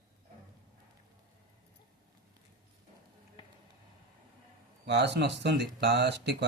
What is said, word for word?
వాసన వస్తుంది ప్లాస్టిక్